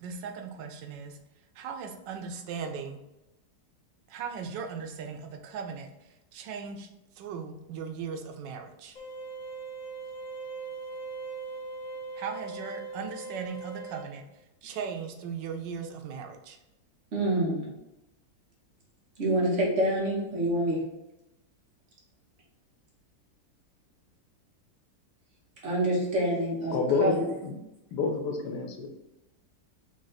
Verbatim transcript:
The second question is, how has understanding, how has your understanding of the covenant changed through your years of marriage? How has your understanding of the covenant changed through your years of marriage? Mm. You want to take that, honey, or you want me? Understanding of oh, both, covenant. Both of us can answer it.